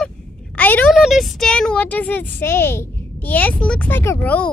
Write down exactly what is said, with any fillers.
I don't understand. What does it say? The S looks like a road.